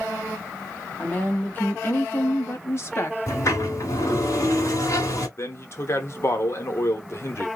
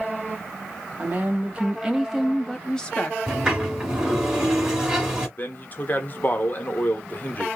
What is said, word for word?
A man looking anything but respect. Then he took out his bottle and oiled the hinges.